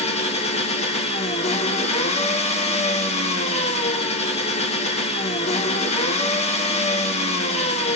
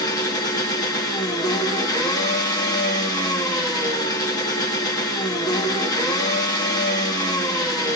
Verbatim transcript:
(no speech)